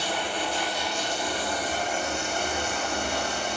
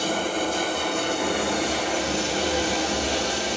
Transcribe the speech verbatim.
(no speech)